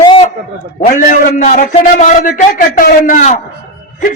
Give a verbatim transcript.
ಒಳ್ಳೆಯವರನ್ನ ರಕ್ಷಣೆ ಮಾಡೋದಕ್ಕೆ ಕೆಟ್ಟವರನ್ನ